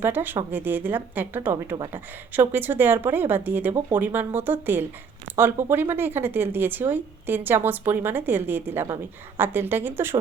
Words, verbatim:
বাটা, সঙ্গে দিয়ে দিলাম একটা টমেটো বাটা। সব কিছু দেওয়ার পরে এবার দিয়ে দেব পরিমাণ মতো তেল। অল্প পরিমাণে এখানে তেল দিয়েছি, ওই তিন চামচ পরিমাণে তেল দিয়ে দিলাম আমি। আর তেলটা কিন্তু